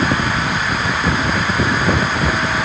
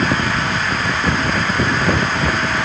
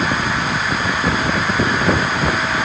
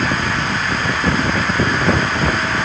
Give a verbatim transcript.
(no speech)